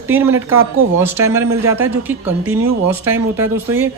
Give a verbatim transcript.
तीन मिनट का आपको वॉच टाइमर मिल जाता है जो कि कंटिन्यू वॉच टाइम होता है दोस्तों ये।